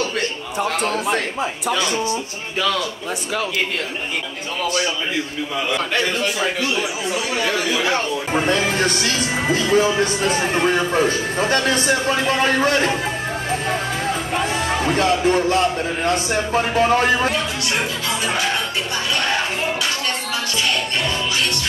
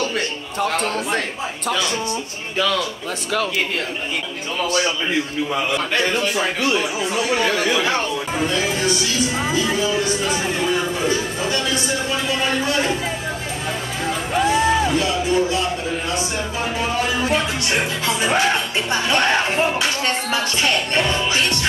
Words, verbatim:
Talk to him. Talk to him. You dumb. Let's go. Get here. On my way up here to do my other. That looks like good. Remain in your seats. We will dismiss in the rear first. What that man said, Funny Bone, are you ready? We gotta do a lot better than I said, Funny Bone, are you ready? If I have a bitch, that's my cat. Bitch,